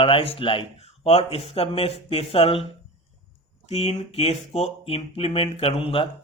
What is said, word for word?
राइज्ड life, और इसका मैं स्पेशल तीन केस को इम्प्लीमेंट करूँगा।